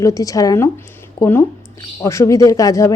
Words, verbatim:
লতি ছাড়ানো কোনো অসুবিধের কাজ হবে